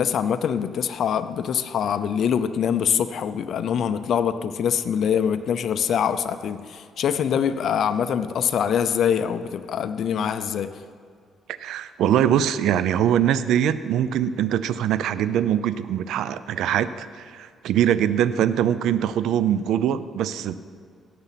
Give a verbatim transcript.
الناس عامة اللي بتصحى بتصحى بالليل وبتنام بالصبح وبيبقى نومها متلخبط، وفي ناس من اللي هي ما بتنامش غير ساعة أو ساعتين، شايف إن ده بيبقى عامة بتأثر عليها إزاي، أو بتبقى الدنيا معاها إزاي؟ والله بص، يعني هو الناس ديت ممكن انت تشوفها ناجحة جدا، ممكن تكون بتحقق نجاحات كبيرة جدا، فانت ممكن تاخدهم قدوة. بس